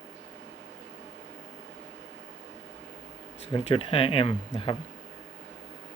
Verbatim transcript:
ศูนย์จุดห้า แอมป์นะครับ